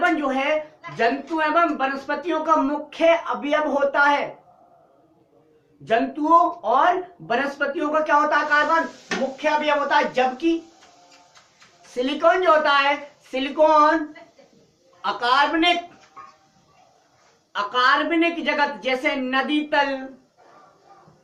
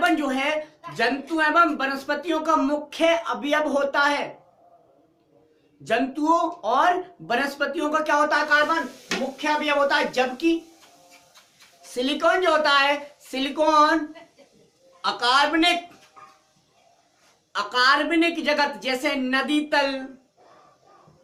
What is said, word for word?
जो है जंतु एवं वनस्पतियों का मुख्य अवयव होता है। जंतुओं और वनस्पतियों का क्या होता है? कार्बन मुख्य अवयव होता है। जबकि सिलिकॉन जो होता है, सिलिकॉन अकार्बनिक अकार्बनिक जगत जैसे नदी तल,